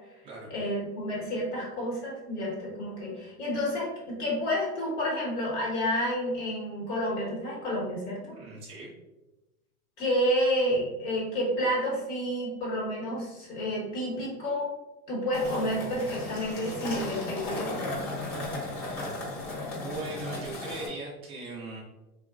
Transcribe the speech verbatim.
claro. eh, comer ciertas cosas, ya estoy como que... Y entonces, ¿qué qué puedes tú, por ejemplo, allá en, en Colombia, tú estás en Colombia, ¿cierto? Mm, sí. ¿Qué, eh, qué plato así, por lo menos eh, típico, tú puedes comer perfectamente sin efectos? Bueno, yo creería que, mm,